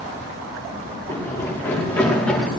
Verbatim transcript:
(no speech)